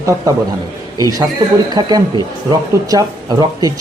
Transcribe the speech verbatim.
তত্ত্বাবধানে এই স্বাস্থ্য পরীক্ষা ক্যাম্পে রক্তচাপ, রক্তের